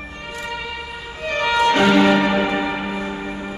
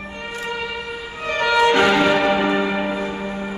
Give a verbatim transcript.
(no speech)